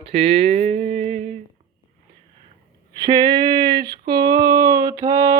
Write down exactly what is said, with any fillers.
শেষ কোথায়?